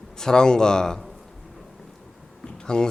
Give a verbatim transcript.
사랑과